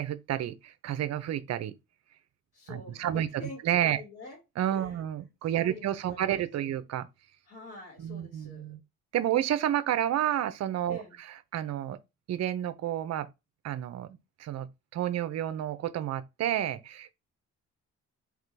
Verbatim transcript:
降ったり、風が吹いたり、あの、そう、で、寒いとです天気がね、ね、うーん、こうやる気をそがれるというか。はい、うーそうです。ん。でもお医者様からは、その、ええ。あの、遺伝のこう、まあ、あの、その糖尿病のこともあって